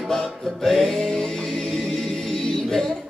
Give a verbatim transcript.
But the baby